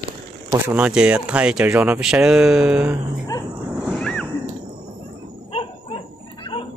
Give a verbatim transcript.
một số nó chỉ thay cho nó phải